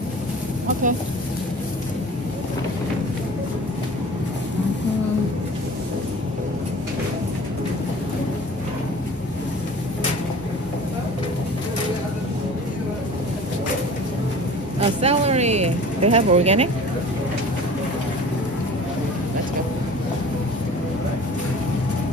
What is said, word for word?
Okay. Uh, celery. Do you have organic?